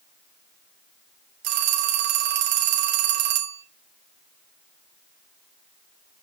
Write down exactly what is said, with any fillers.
(no speech)